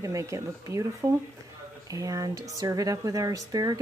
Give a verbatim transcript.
to make it look beautiful, and serve it up with our asparagus.